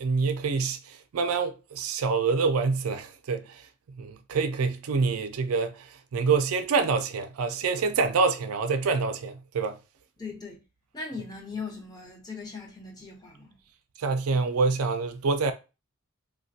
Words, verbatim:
你也可以慢慢小额的玩起来。对，嗯，可以可以，祝你这个能够先赚到钱啊，先先攒到钱，然后再赚到钱，对吧？对对，那你呢？你有什么这个夏天的计划吗？夏天我想多在